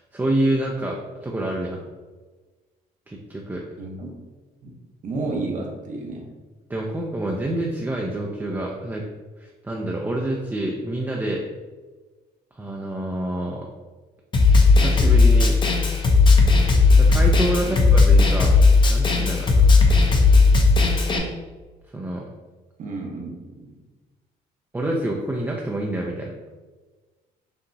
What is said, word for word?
そういうなんか、ところあるやん。結局。うん、もういいわっていうね。でも今回も全然違うよ、状況が。なんだろう、俺たちみんなで、あのー、久しぶりに、対等な立場でさ、なんて言うんだろう。その、うん、俺たちがここにいなくてもいいんだよみたいな。